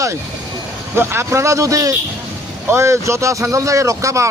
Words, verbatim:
আপনারা যদি ওই জোতা স্যান্ডেল থেকে রক্ষা পান